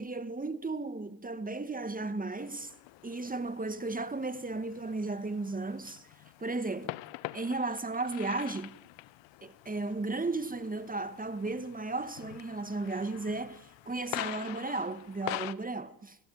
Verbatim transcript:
Queria muito também viajar mais, e isso é uma coisa que eu já comecei a me planejar tem uns anos. Por exemplo, em relação à viagem, é um grande sonho meu, tá, talvez o maior sonho em relação a viagens é conhecer a aurora boreal, ver a aurora boreal.